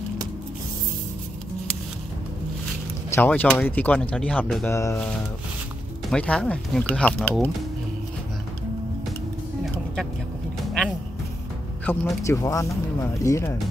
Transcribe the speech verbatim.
Cháu phải cho cái tí con này cháu đi học được uh, mấy tháng này, nhưng cứ học là ốm. Ừ. Không chắc là không chịu ăn. Không, nó chịu khó ăn lắm, nhưng mà ý là